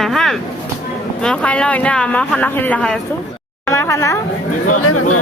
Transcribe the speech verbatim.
হ্যাঁ খাইলে হয় না আমার খানা খেলে দেখা যাচ্ছে আমার খানা